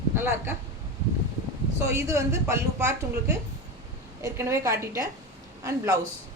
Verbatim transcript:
நல்லா இருக்கா? ஸோ இது வந்து பல்லு பார்ட் உங்களுக்கு ஏற்கனவே காட்டிட்டேன். And blouse